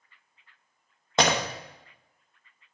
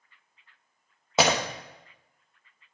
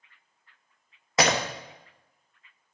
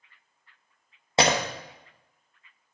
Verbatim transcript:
(no speech)